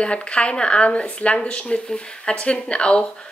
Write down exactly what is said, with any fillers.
Er hat keine Arme, ist lang geschnitten, hat hinten auch